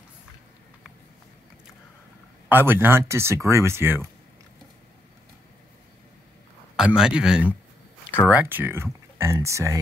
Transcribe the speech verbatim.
I would not disagree with you. I might even correct you and say,